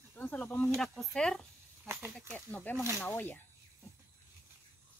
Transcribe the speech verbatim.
Entonces lo vamos a ir a cocer, así que nos vemos en la olla.